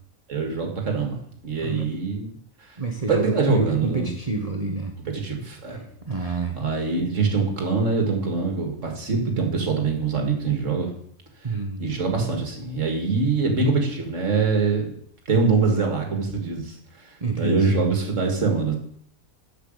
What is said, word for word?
Eu jogo pra caramba. E aí... Mas você tá, tá jogando competitivo ali, né? Competitivo, é. Ah. Aí a gente tem um clã, né? Eu tenho um clã que eu participo, e tem um pessoal também com uns amigos que a gente joga. Hum. E a gente joga bastante, assim. E aí é bem competitivo, né? Tem um nome a zelar, como você diz. Entendi. Aí eu jogo nos finais de semana.